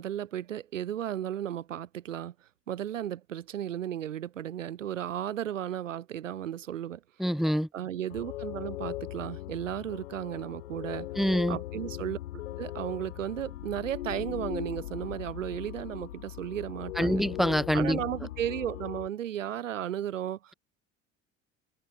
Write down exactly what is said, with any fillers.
முதல்ல போயிட்டு எதுவா இருந்தாலும் நம்ம பார்த்துக்கலாம். முதல்ல அந்த பிரச்சனையிலேருந்து நீங்க விடுபடுங்கன்ட்டு ஒரு ஆதரவான வார்த்தை தான் வந்து சொல்லுவேன். ம்ஹ்ம். அ எதுவா இருந்தாலும் பார்த்துக்கலாம். எல்லாரும் இருக்காங்க நம்ம கூட. ம். அப்படின்னு சொல்லும் பொழுது அவங்களுக்கு வந்து நெறைய தயங்குவாங்க. நீங்க சொன்ன மாரி அவ்வளோ எளிதா நம்மகிட்ட சொல்லிற மாட்டாங்க. கண்டிப்பாங்க, ஆனா கண்டிப்பா. நமக்கு தெரியும். நம்ம வந்து யார அணுகுறோம்?